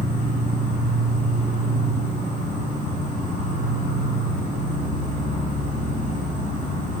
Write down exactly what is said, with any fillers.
(no speech)